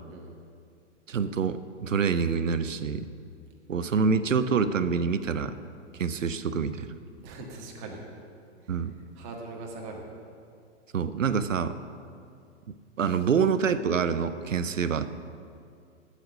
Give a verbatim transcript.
ちゃんとトレーニングになるし、その道を通るたんびに見たら懸垂しとくみたいな。確かに。うん。ハードルが下がる。そう、なんかさ、あの棒のタイプがあるの、懸垂バー。